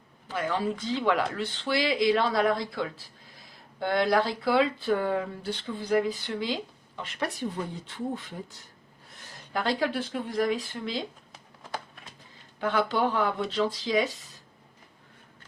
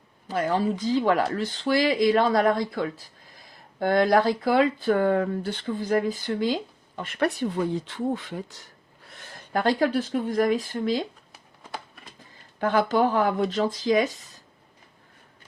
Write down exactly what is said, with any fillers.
Ouais, on nous dit, voilà, le souhait, et là on a la récolte. Euh, la récolte euh, de ce que vous avez semé. Alors je ne sais pas si vous voyez tout, au fait. La récolte de ce que vous avez semé par rapport à votre gentillesse,